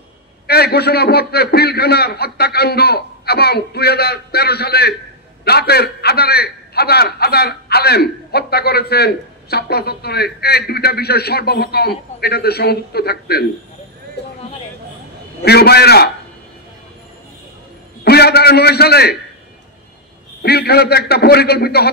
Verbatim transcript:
এই ঘোষণাপত্রে পিলখানার হত্যাকাণ্ড এবং দুই হাজার তেরো সালে রাতের আধারে হাজার হাজার আলেম হত্যা করেছেন শাপলা চত্বরে, এই দুইটা বিষয় সর্বপ্রথম এটাতে সংযুক্ত থাকতেন। প্রিয় ভাইয়েরা, দুই হাজার নয় সালে পিলখানাতে একটা পরিকল্পিত